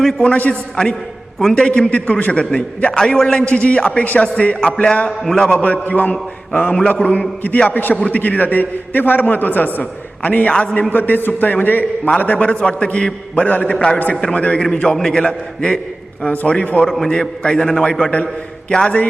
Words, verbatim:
तुम्ही कोणाशीच आणि कोणत्याही किमतीत करू शकत नाही. म्हणजे आईवडिलांची जी अपेक्षा असते आपल्या मुलाबाबत किंवा मुलाकडून किती अपेक्षापूर्ती केली जाते ते फार महत्त्वाचं असतं. आणि आज नेमकं तेच चुकतं आहे. म्हणजे मला तर बरंच वाटतं की बरं झालं ते प्रायव्हेट सेक्टरमध्ये वगैरे मी जॉब नाही केला. म्हणजे सॉरी फॉर म्हणजे काही जणांना वाईट वाटेल की आजही